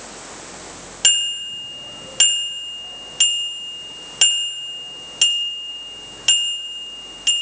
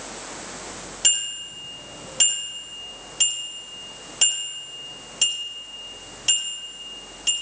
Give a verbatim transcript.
(no speech)